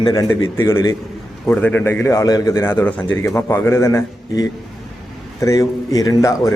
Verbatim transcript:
ഇതിൻ്റെ രണ്ട് ഭിത്തികളിൽ കൊടുത്തിട്ടുണ്ടെങ്കിൽ ആളുകൾക്ക് ഇതിനകത്തൂടെ സഞ്ചരിക്കും. അപ്പം പകൽ തന്നെ ഈ ഇത്രയും ഇരുണ്ട ഒരു